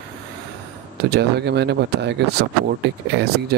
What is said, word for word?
तो जैसा कि मैंने बताया कि सपोर्ट एक ऐसी